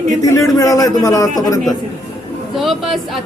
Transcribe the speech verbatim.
किती लीड मिळालाय तुम्हाला आतापर्यंत? जवळपास